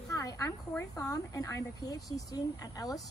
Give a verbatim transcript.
Hi, I'm Corey Pham, and I'm a PhD student at L S U.